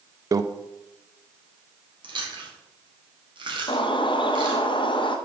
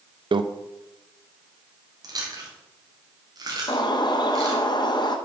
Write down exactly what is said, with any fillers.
Jo.